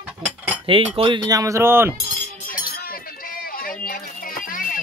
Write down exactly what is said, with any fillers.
thì coi nhà mà rồi